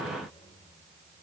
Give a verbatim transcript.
(no speech)